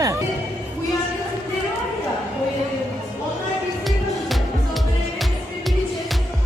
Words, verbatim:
Bu yerler var ya, böyle onlar bizim